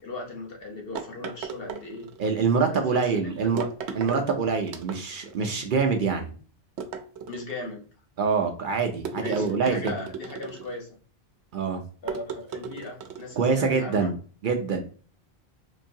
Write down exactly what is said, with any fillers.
الوقت المت... اللي بيوفروه لك الشغل قد ايه؟ ال- المرتب قليل، الم- المرتب قليل، مش مش جامد يعني. مش جامد. اه عادي عادي قوي، ماشي، دي قليل جدا. حاجة دي حاجة مش كويسة. اه آه، البيئة، الناس اللي كويسة فيها مش عارفة. جدا جدا.